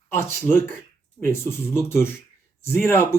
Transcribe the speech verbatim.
açlık ve susuzluktur. Zira bu